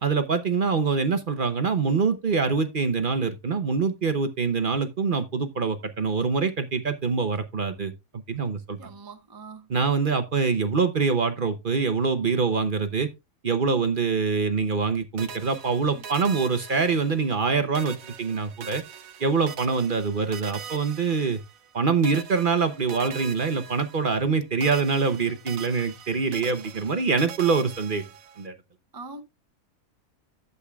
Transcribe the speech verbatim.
அதுல பார்த்தீங்கன்னா, அவங்க என்ன சொல்றாங்கன்னா, முன்னூத்தி அறுபத்தி ஐந்து நாள் இருக்குன்னா, முன்னூத்தி அறுபத்தி ஐந்து நாளுக்கும் நான் புது புடவ கட்டணும். ஒரு முறை கட்டிட்டா திரும்ப வரக்கூடாது அப்படின்னு அவங்க சொல்றாங்க. எம்மா! ஆ. நான் வந்து அப்ப எவ்வளோ பெரிய வார்ட்ரோப், எவ்வளோ பீரோ வாங்குறது, எவ்வளோ வந்து நீங்க வாங்கி குமிக்கிறது. அப்ப அவ்வளோ பணம் ஒரு சாரி வந்து நீங்க ரூ. ஆயிரம் வச்சுக்கிட்டீங்கன்னா கூட, எவ்வளோ பணம் வந்து அது வருது. அப்ப வந்து பணம் இருக்கிறனால அப்படி வாழ்றீங்களா? இல்ல பணத்தோட அருமை தெரியாதனால அப்படி இருக்கீங்களான்னு எனக்கு தெரியலையே அப்படிங்கிற மாரி எனக்குள்ள ஒரு சந்தேகம் அந்த இடத்துல. ஆ.